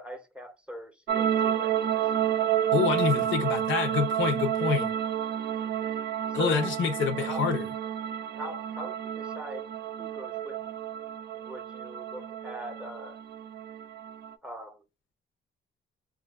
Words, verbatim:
Ice caps are C O two. Oh, I didn't even think about that. Good point, good point. Oh, that just makes it a bit harder. How, how would you decide who goes with you? Would you look at uh, um,